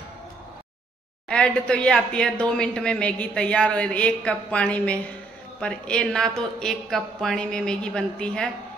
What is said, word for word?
add तो ये आती है दो मिनट में मैगी तैयार और एक कप पानी में, पर ये ना तो एक कप पानी में मैगी बनती है